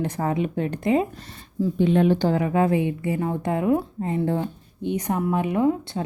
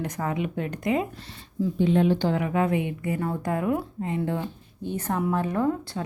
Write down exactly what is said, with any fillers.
రెండు సార్లు పెడితే పిల్లలు త్వరగా వెయిట్ గెయిన్ అవుతారు. అండ్ ఈ సమ్మర్లో చలి